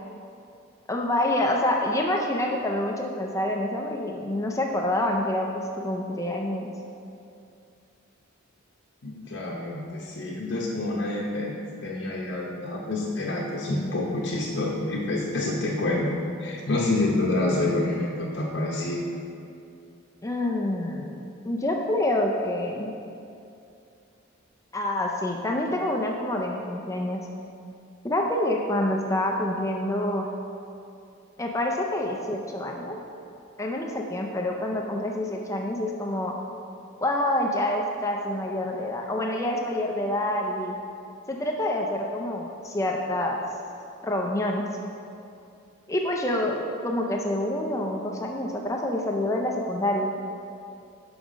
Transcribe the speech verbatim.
Vaya, o sea, yo imagino que también muchos pensaron en eso porque no se acordaban que era pues tu cumpleaños. Mm, yo creo que... Ah, sí, también tengo una como de mi cumpleaños. Creo que cuando estaba cumpliendo, me parece que dieciocho años, al menos aquí en Perú, cuando cumples dieciocho años es como, wow, ya estás en mayor de edad, o bueno, ya es mayor de edad y se trata de hacer como ciertas reuniones. Y pues yo como que hace uno o dos años atrás había salido de la secundaria.